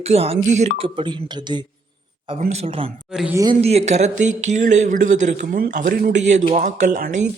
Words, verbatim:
அங்கீகரிக்கப்படுகின்றது அப்படின்னு சொல்றாங்க. அவர் ஏந்திய கரத்தை கீழே விடுவதற்கு முன் அவரினுடைய துஆக்கள் அனைத்து